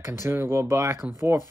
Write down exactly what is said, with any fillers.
Continue to go back and forth